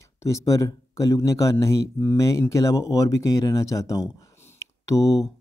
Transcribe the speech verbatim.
तो इस पर कलयुग ने कहा नहीं, मैं इनके अलावा और भी कहीं रहना चाहता हूँ। तो